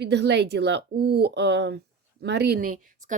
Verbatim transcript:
підгледіла у е, Марини